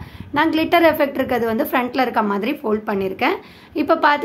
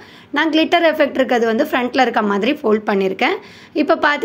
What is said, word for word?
நான் glitter effect இருக்கிறது வந்து ஃப்ரண்ட்டில் இருக்க மாதிரி ஃபோல்ட் பண்ணியிருக்கேன். இப்போ பார்த்து